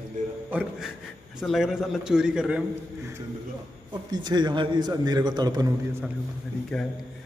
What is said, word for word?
और ऐसा लग रहा है साला चोरी कर रहे हैं हम, और पीछे यहाँ इस अंधेरे को तड़पन हो रही है साले को, क्या है।